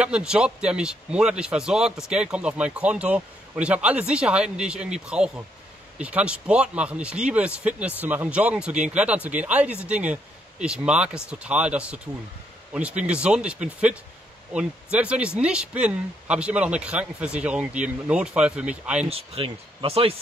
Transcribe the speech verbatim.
Ich habe einen Job, der mich monatlich versorgt, das Geld kommt auf mein Konto und ich habe alle Sicherheiten, die ich irgendwie brauche. Ich kann Sport machen, ich liebe es, Fitness zu machen, joggen zu gehen, klettern zu gehen, all diese Dinge. Ich mag es total, das zu tun. Und ich bin gesund, ich bin fit und selbst wenn ich es nicht bin, habe ich immer noch eine Krankenversicherung, die im Notfall für mich einspringt. Was soll ich sagen?